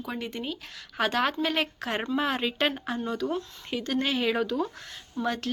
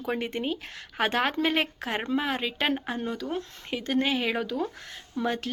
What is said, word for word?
ಅಂದ್ಕೊಂಡಿದ್ದೀನಿ. ಅದಾದಮೇಲೆ ಕರ್ಮ ರಿಟರ್ನ್ ಅನ್ನೋದು ಇದನ್ನೇ ಹೇಳೋದು. ಮೊದಲೇ